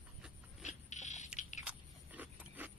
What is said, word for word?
(no speech)